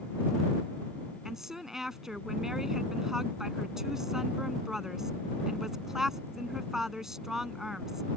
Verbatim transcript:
And soon after, when Mary had been hugged by her two sunburned brothers and was clasped in her father's strong arms,